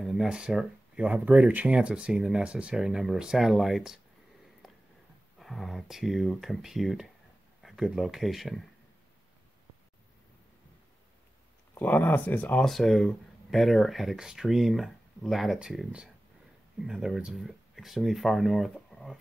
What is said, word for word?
and the necessary, you'll have a greater chance of seeing the necessary number of satellites uh, to compute a good location. GLONASS is also better at extreme latitudes. In other words, extremely far north,